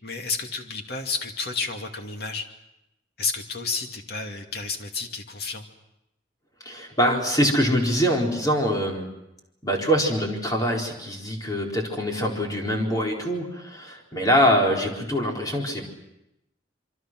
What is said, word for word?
Mais est-ce que tu oublies pas ce que toi tu envoies comme image? Est-ce que toi aussi tu es pas, heu, charismatique et confiant? Bah, c'est ce que je me disais en me disant, hem, bah, tu vois, s'il me donne du travail, c'est qu'il se dit que peut-être qu'on est fait un peu du même bois et tout. Mais là, heu, j'ai plutôt l'impression que c'est